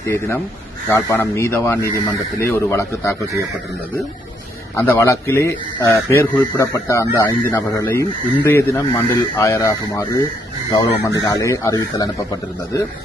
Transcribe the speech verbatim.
தினம் யாழ்ப்பாணம் நீதவான் நீதிமன்றத்திலே ஒரு வழக்கு தாக்கல் செய்யப்பட்டிருந்தது. அந்த வழக்கிலே பெயர் குறிப்பிடப்பட்ட அந்த ஐந்து நபர்களையும் இன்றைய தினம் மன்றில் ஆயராகுமாறு கௌரவ மன்றினாலே அறிவித்தல் அனுப்பப்பட்டிருந்தது.